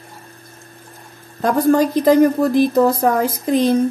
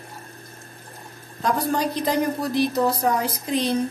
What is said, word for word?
Tapos makikita nyo po dito sa screen,